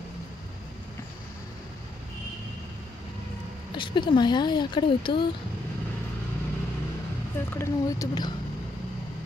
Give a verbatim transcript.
ಎಷ್ಟು ಬೇಗ ಮಾಯಾ ಯಾವ ಕಡೆ ಹೋಯ್ತು ಯಾವ ಕಡೆನೂ ಹೋಯ್ತು ಬಿಡು